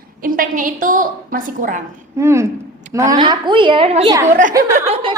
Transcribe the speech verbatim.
impact-nya itu masih kurang. Hmm, mengakui ya masih iya, kurang. Emang aku